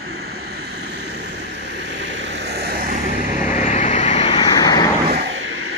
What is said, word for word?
(no speech)